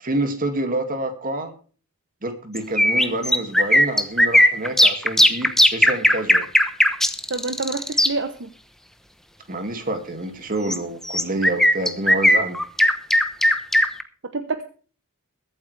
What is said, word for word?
في الاستوديو اللي هو تبع القاعة، دول بيكلموني بقالهم اسبوعين عايزين نروح هناك عشان في سيشن كاجوال. طب وانت ما رحتش ليه اصلا؟ ما عنديش وقت يا بنتي، شغل وكلية وبتاع، الدنيا بايظة عندي. خطيبتك